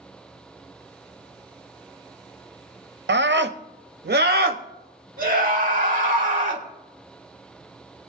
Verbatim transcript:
Ah! Ah!